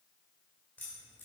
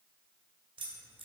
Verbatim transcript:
(no speech)